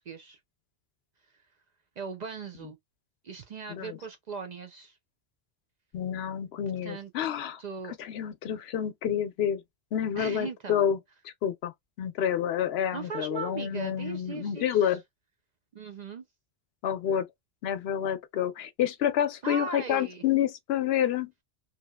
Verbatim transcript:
português. É o banzo. Isto tem a ver com as colónias. Não conheço. Portanto, tu... Eu outro filme que queria ver. Never Let então. Go. Desculpa. Um trailer. É não um faz trailer. mal, amiga. Um, diz, diz, um thriller. Uhum. Horror. Never Let Go. Este por acaso foi Ai. o Ricardo que me disse para ver.